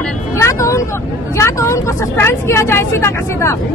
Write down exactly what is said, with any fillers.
या तो उनको या तो उनको सस्पेंड किया जाए सीधा का सीधा।